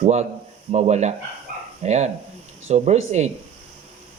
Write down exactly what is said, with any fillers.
huwag mawala. Ayan. So verse eight.